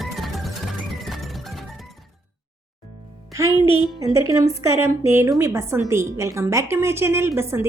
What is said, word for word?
Hi అండి, అందరికీ నమస్కారం. నేను మీ Basanti. Welcome back to my channel Basanti